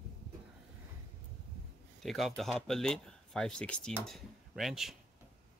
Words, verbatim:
Take off the hopper lid, five sixteenths wrench.